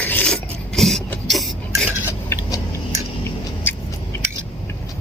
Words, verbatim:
(no speech)